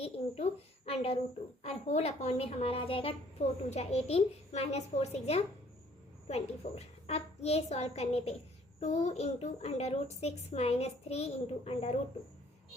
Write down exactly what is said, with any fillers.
Into under root two और whole upon में हमारा आ जाएगा फोर टू जा एटीन माइनस फोर सिक्स जा ट्वेंटी फोर। अब ये सॉल्व करने पे two into under root six minus three into under root two